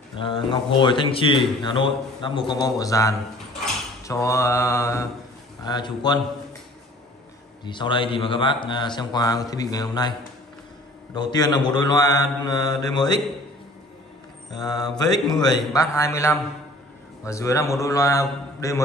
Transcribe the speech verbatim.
À, Ngọc Hồi, Thanh Trì, Hà Nội đã một combo một dàn cho à, chú Quân. Thì sau đây thì mời các bác à, xem qua thiết bị ngày hôm nay. Đầu tiên là một đôi loa đê em ích à, vê ích mười bass hai mươi lăm, và dưới là một đôi loa đê em